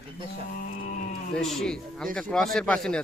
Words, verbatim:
দেশি হালকা ক্রসের পাশে